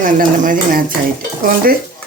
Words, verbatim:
நல்ல அந்த மாதிரி மேட்ச் ஆகிட்டு இப்போ வந்து